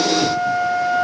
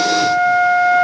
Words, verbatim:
(no speech)